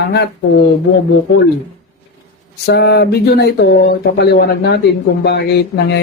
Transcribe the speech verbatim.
angat o bumubukol. Sa video na ito, ipapaliwanag natin kung bakit nangyayari